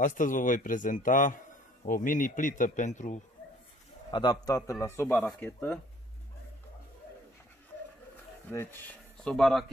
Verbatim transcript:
Astăzi vă voi prezenta o mini plită pentru adaptată la soba rachetă. Deci, soba rachetă